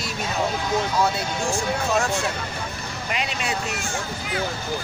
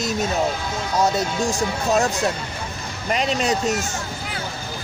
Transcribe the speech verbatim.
you know, or they do some corruption, many, many things.